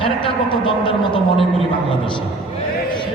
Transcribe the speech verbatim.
এরকাগত দ্বন্দ্বের মতো মনে করি বাংলাদেশে।